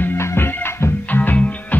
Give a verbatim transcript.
(no speech)